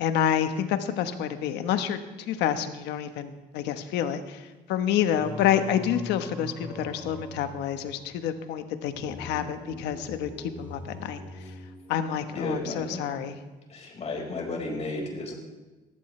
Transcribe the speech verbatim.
And I think that's the best way to be, unless you're too fast and you don't even, I guess, feel it. For me, though, but I, I do feel for those people that are slow metabolizers to the point that they can't have it because it would keep them up at night. I'm like, oh, I'm so sorry. My my buddy Nate is